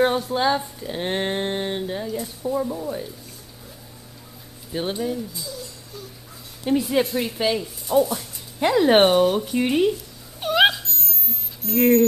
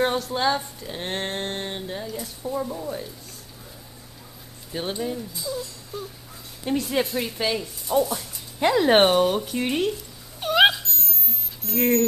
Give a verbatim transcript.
girls left, and I guess four boys. Still available. Let me see that pretty face. Oh, hello, cutie. Yeah.